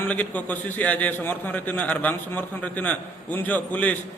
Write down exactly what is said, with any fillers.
लगित को कोशिश आज समर्थन रे तिना और बांग समर्थन रे तिना उन जो पुलिस